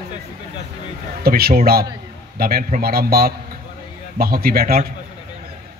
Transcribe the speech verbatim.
তবে Sourav, the man from Arambagh, বাঁহাতি batter,